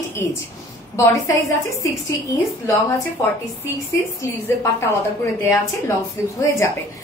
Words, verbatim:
Inch, body size আছে sixty inch, long আছে forty six inch, sleeves এর পাটটা আলাদা করে দেওয়া আছে, লং স্লিভস হয়ে যাবে।